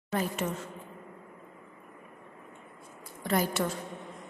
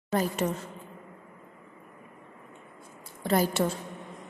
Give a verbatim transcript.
writer, writer.